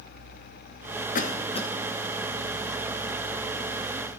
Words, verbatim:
(no speech)